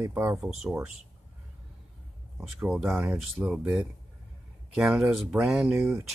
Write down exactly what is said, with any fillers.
A powerful source. I'll scroll down here just a little bit. Canada's brand new